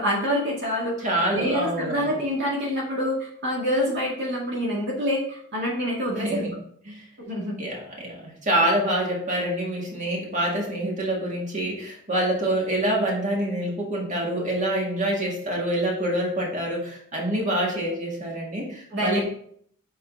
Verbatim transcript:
అంతవరకే చాలు. చాలు. నేను సరదాగా అవునండి. తినటానికెళ్ళినప్పుడు ఆహ్, గర్ల్స్ బయటికెళ్ళినప్పుడు ఈయనెందుకులే అన్నట్టు నేనైతే వదిలేసేదాన్ని. యాహ్! యాహ్! చాలా బాగా చెప్పారండి. మీ స్నే పాత స్నేహితుల గురించి, వాళ్ళతో ఎలా బంధాన్ని నిలుపుకుంటారు, ఎలా ఎంజాయ్ చేస్తారు, ఎలా గొడవలు పడ్డారు, అన్నీ బాగా షేర్ చేశారండి. మళ్ళీ ధన్యవాదాలు.